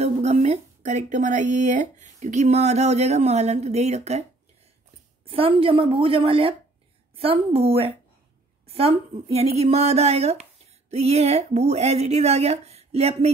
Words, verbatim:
उपगम में करेक्ट हमारा ये है, क्योंकि माँ आधा हो जाएगा, महालंत दे ही रखा है। सम जमा भू जमा लैप, सम भू है, सम यानी कि माँ आधा आएगा तो ये है, भू एज इट इज आ गया, लैप में